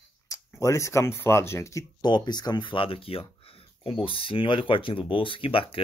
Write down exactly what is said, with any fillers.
Olha esse camuflado, gente. Que top esse camuflado aqui, ó. Com bolsinho. Olha o cortinho do bolso. Que bacana.